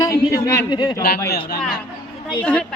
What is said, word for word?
ดังแล้วดังแล้ว